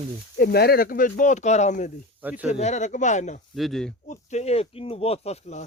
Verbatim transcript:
ਇਹ ਮੇਰੇ ਰਕਬੇ ਬਹੁਤ ਕਾਰਾਮੇ ਦੀ ਇੱਥੇ ਮੇਰਾ ਰਕਬਾ ਹੈ ਨਾ ਜੀ ਜੀ ਉੱਥੇ ਇਹ ਕਿੰਨੂ ਬਹੁਤ ਫਸਟ ਕਲਾਸ